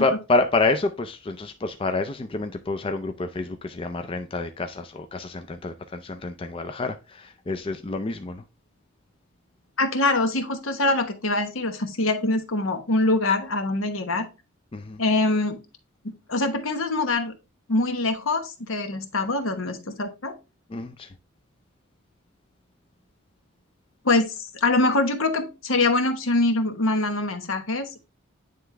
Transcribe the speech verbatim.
Pa- para, para eso, pues entonces, pues para eso simplemente puedo usar un grupo de Facebook que se llama Renta de Casas o Casas en Renta, Departamentos en Renta en Guadalajara. Es, es lo mismo, ¿no? Ah, claro, sí, justo eso era lo que te iba a decir, o sea, si ya tienes como un lugar a donde llegar. Ujú. Em, o sea, ¿te piensas mudar muy lejos del estado de donde estás ahorita? Mm, sí. Pues a lo mejor yo creo que sería buena opción ir mandando mensajes